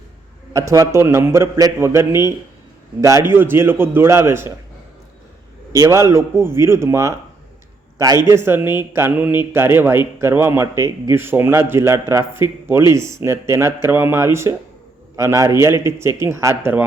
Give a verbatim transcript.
અથવા તો number plate વગરની ગાડીઓ જે લોકો દોડાવે છે એવા લોકો વિરુદ્ધમાં કાયદેસરની કાનૂની કાર્યવાહી કરવા માટે ગીર સોમનાથ જિલ્લા ટ્રાફિક પોલીસને તૈનાત કરવામાં આવી છે અને આ રિયાલિટી ચેકિંગ હાથ ધરવામાં